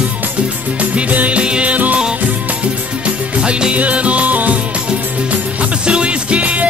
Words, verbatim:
بيبيليانو عينيانو حبس الويسكي